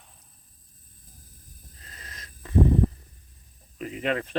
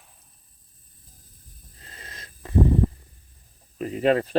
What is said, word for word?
You got to